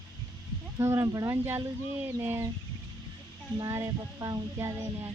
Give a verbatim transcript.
છોકરાને ભણવાનું ચાલુ છે ને મારે પપ્પા ઊંચા દે ને આ